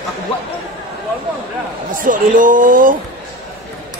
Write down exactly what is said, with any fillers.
Aku buat tu. Masuk dulu.